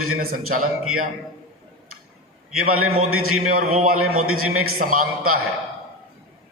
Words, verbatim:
जी ने संचालन किया। ये वाले मोदी जी में और वो वाले मोदी जी में एक समानता है।